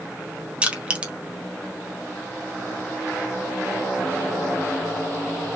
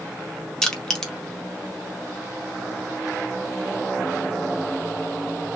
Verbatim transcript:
(no speech)